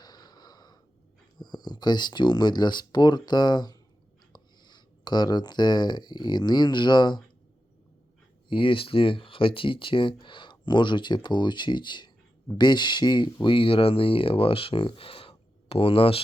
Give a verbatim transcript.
Костюми для спорту, карате и нинджа. Если хотите, можете получить вещи, выигранные ваши по нашей